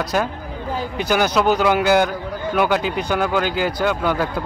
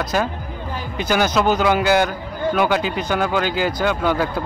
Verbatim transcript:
আছে পিছনে সবুজ রঙের নৌকাটি পিছনে পড়ে গিয়েছে আপনারা দেখতে